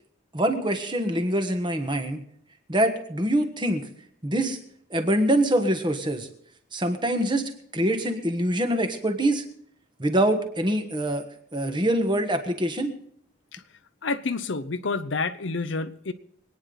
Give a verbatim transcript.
One question lingers in my mind, that do you think this abundance of resources sometimes just creates an illusion of expertise without any uh, uh, real world application? I think so because that illusion is